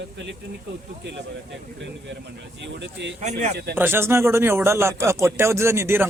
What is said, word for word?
कलेक्टरनी कौतुक केलं बघा त्या ग्रेनवेअर मंडळाची. एवढं ते प्रशासनाकडून एवढा लाख कोट्यावधीचा निधी